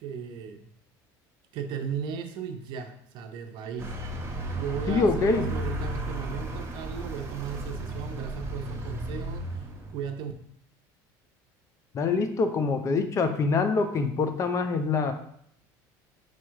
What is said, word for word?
eh, que termine eso y ya, o sea, de raíz. Yo voy sí, a ok. Absolutamente momento, Carlos, voy a tomar esa decisión, gracias por esos consejos, cuídate mucho. Dale, listo, como te he dicho, al final lo que importa más es la,